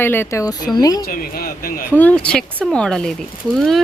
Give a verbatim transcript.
అయితే వస్తుంది. Full checks model ఇది. ఫుల్